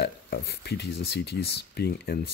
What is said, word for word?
of P Ts and C Ts being in